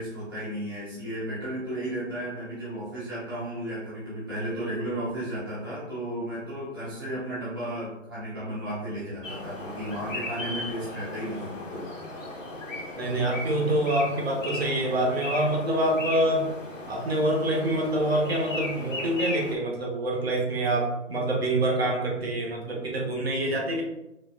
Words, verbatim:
होता ही नहीं है। इसलिए बेटर तो यही रहता है, मैं भी जब ऑफिस जाता हूँ या कभी कभी, पहले तो रेगुलर ऑफिस जाता था, तो मैं तो घर से अपना डब्बा खाने का बनवा के ले जाता था, क्योंकि वहाँ के खाने में टेस्ट रहता ही नहीं। नहीं नहीं, आपकी वो तो आपकी बात तो सही है। बाद में और मतलब आप अपने वर्क लाइफ में मतलब और क्या मतलब मोटिव क्या देखते हैं, मतलब वर्क लाइफ में आप मतलब दिन भर काम करते हैं, मतलब किधर घूमने ये जाते हैं?